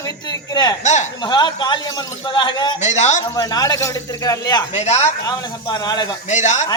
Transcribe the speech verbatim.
விற்றிருக்கிற மகா காளியம்மன் முன்பதாக நம்ம நாடகம் எடுத்திருக்கிறார் இல்லையா? ராவண சம்ஹார நாடகம்.